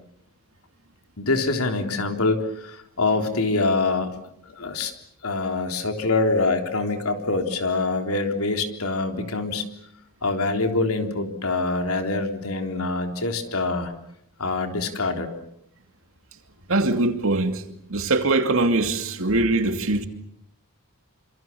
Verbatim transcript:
This is an example of the uh, s- uh, circular uh, economic approach uh, where waste uh, becomes a valuable input uh, rather than uh, just uh, uh, discarded. That's a good point. The circular economy is really the future.